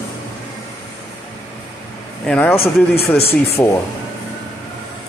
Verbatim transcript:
And I also do these for the C four.